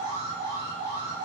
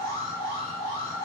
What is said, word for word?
(no speech)